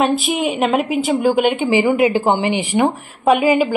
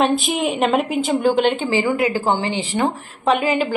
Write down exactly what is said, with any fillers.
మంచి నెమలి పింఛం blue colour కి మెరూన్ రెడ్ కాంబినేషన్. పళ్ళు అండ్